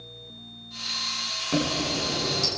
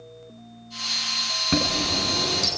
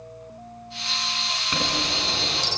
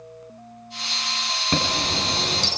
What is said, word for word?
(no speech)